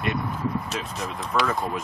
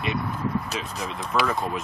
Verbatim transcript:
it the, the, the vertical was